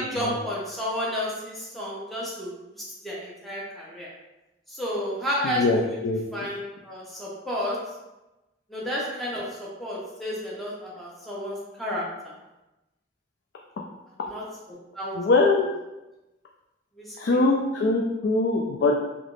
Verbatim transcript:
jump on someone else's song just to boost their entire career. So, how else will Yes, you yes, define uh, support? No, that kind of support says a lot about someone's character and not about Well, uh, risking. true, true, true. But